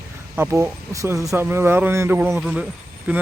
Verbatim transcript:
അപ്പോൾ സമയം വേറെ എൻ്റെ കൂടെ വന്നിട്ടുണ്ട്.